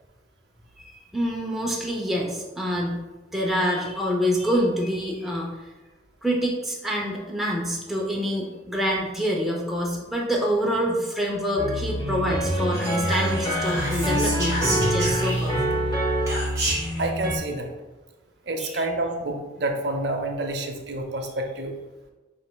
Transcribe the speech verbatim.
Mm, mostly, yes. Uh, there are always going to be uh, critics and nuns to any grand theory, of course, but the overall framework he provides for understanding historical development is just so powerful. I can see that. It's kind of book that fundamentally shift your perspective